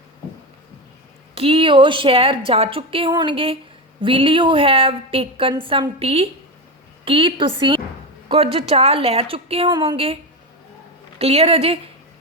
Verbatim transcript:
ਕੀ ਉਹ ਸ਼ਹਿਰ ਜਾ ਚੁੱਕੇ ਹੋਣਗੇ? Will you have taken sum T? ਕੀ ਤੁਸੀਂ ਕੁਝ ਚਾਹ ਲੈ ਚੁੱਕੇ ਹੋਵੋਗੇ? ਕਲੀਅਰ ਹੈ ਜੀ।